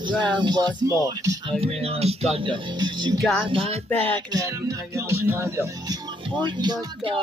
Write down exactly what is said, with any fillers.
round once more. I am thunder. You got my back and I'm thunder. Oh my God.